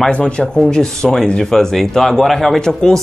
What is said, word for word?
mas não tinha condições de fazer. Então agora realmente eu consigo